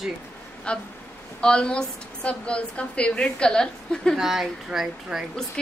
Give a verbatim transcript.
जी अब ऑलमोस्ट सब गर्ल्स का favourite colour right right right उसके